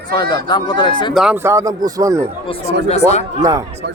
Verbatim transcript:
ছয় দাম, দাম কত রাখছেন? দাম সাদা দাম পঁচপান্ন। না